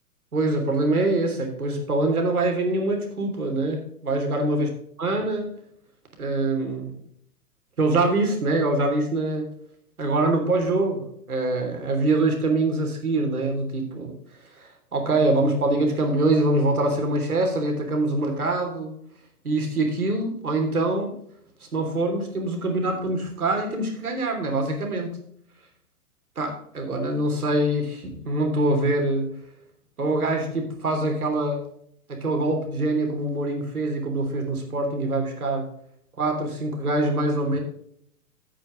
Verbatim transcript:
Pois, o problema é esse, é que depois para o ano já não vai haver nenhuma desculpa, né? Vai jogar uma vez por semana, hum, ele já disse, né? Ele já disse na, agora no pós-jogo. Eh, havia dois caminhos a seguir, né? Do tipo, ok, vamos para a Liga dos Campeões e vamos voltar a ser o Manchester e atacamos o mercado e isto e aquilo, ou então, se não formos, temos o campeonato para nos focar e temos que ganhar, né? Basicamente. Pá, agora não sei, não estou a ver. Ou o gajo tipo, faz aquela, aquele golpe de gênio como o Mourinho fez e como ele fez no Sporting e vai buscar quatro cinco gajos mais ou menos